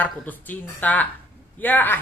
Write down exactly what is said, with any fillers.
putus cinta. Ya